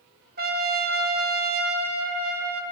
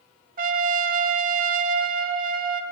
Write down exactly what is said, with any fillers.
(no speech)